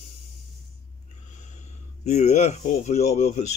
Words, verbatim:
There we are, all for your welfare.